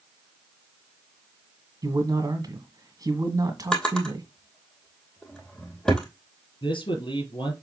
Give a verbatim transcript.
He would not argue. He would not talk freely. This would leave one